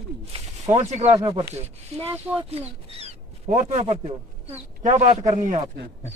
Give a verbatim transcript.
कौन सी क्लास में पढ़ते हो? मैं फोर्थ में। फोर्थ में पढ़ते हो? हाँ। क्या बात करनी है आपसे?